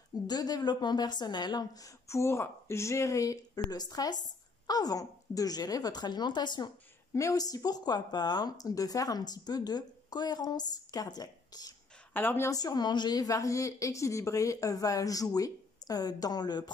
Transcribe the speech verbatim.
de développement personnel pour gérer le stress avant de gérer votre alimentation. Mais aussi, pourquoi pas, de faire un petit peu de cohérence cardiaque. Alors bien sûr, manger varié, équilibré va jouer euh, dans le